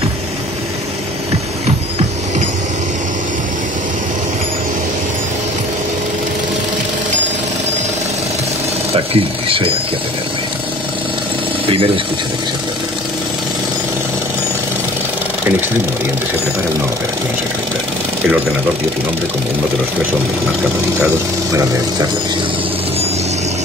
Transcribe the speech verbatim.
Aquí sé a qué atenerme. Primero escucha de qué se trata. En Extremo Oriente se prepara una operación secreta. El ordenador dio tu nombre como uno de los tres hombres más capacitados para realizar la misión.